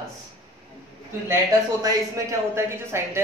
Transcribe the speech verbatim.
तो लेटस होता है, इसमें क्या होता है कि जो सेंटेंस